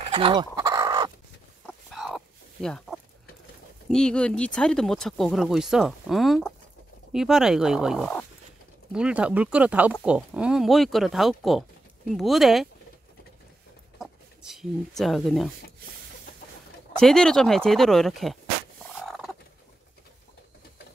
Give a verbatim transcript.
나와. 야, 니 이거 니 자리도 못 찾고 그러고 있어. 어? 이거 봐라 이거 이거 이거. 물 다 물그릇 다 없고, 어? 모이그릇 다 없고. 뭐래? 진짜 그냥 제대로 좀 해. 제대로 이렇게.